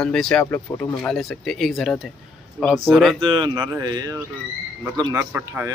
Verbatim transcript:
भाई से आप लोग फ़ोटो मंगा ले सकते हैं। एक ज़रूरत है और पूरे नर है और मतलब नर पट्ठा है।